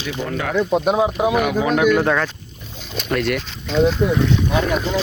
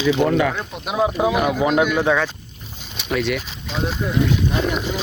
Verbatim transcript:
বন্ডা বন্ডাগুলো দেখা এই যে